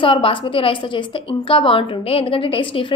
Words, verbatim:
are basmati రైస్తో చేస్తే ఇంకా బాగుంటుండే, ఎందుకంటే టేస్ట్ డిఫరెంట్